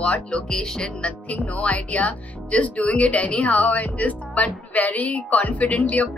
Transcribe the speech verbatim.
what location, nothing, no idea, just doing it anyhow and just but very confidently